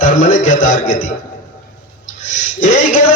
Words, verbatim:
তার মানে গেদা আর গেদি। এই